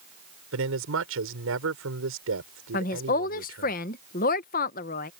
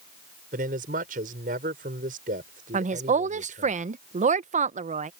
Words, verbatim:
But inasmuch as never from this depth did From his oldest return, friend, Lord Fauntleroy,